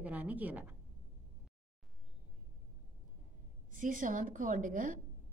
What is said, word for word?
කරන්නේ කියලා. C සමත් කෝඩ් එක